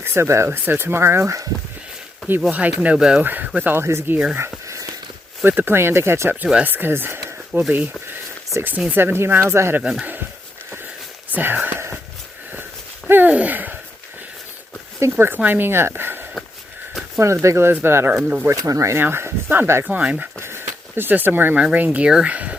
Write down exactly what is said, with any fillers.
Sobo. So tomorrow he will hike Nobo with all his gear with the plan to catch up to us because we'll be sixteen, seventeen miles ahead of him. So I think we're climbing up one of the Bigelows, but I don't remember which one right now. It's not a bad climb. It's just I'm wearing my rain gear